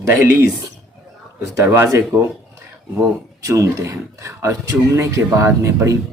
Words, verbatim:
दहलीज, उस दरवाज़े को वो चूमते हैं और चूमने के बाद में बड़ी